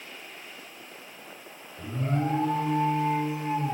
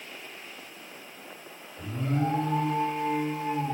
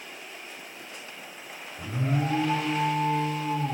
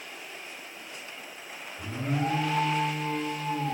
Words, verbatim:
(no speech)